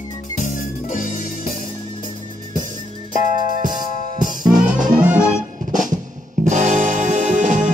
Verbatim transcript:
(no speech)